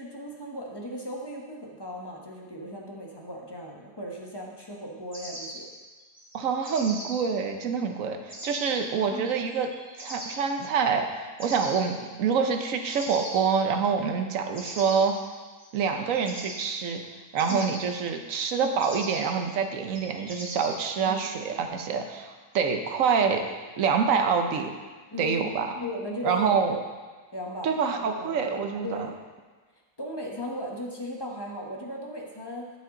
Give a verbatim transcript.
中餐馆的这个消费会很高吗？就是比如像东北餐馆这样的，或者是像吃火锅呀这些。好很贵，真的很贵。就是我觉得一个菜川菜，我想我们如果是去吃火锅，然后我们假如说两个人去吃，然后你就是吃得饱一点，然后你再点一点就是小吃啊、水啊那些，得快两百澳币得有吧。然后，对吧？好贵，我觉得。东北餐馆就其实倒还好，我这边东北餐